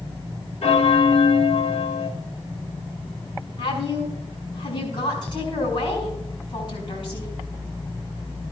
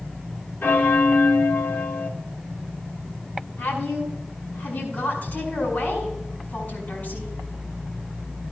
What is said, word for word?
Have you, have you got to take her away? Faltered Darcy.